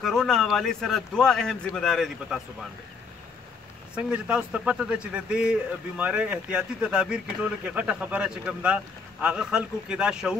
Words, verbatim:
corona हवाले sir दुआ अहम जिम्मेदारी दी पता सुबान दे संग जता उस पता दे چې د बीमारी एहतियाती तदाबीर की टोल के घटा खबره چې کوم دا هغه خلکو کې دا شعور